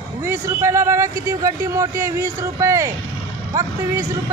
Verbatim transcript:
वीस रुपयाला बघा किती गड्डी मोठी आहे, वीस रुपये, फक्त वीस रुपये.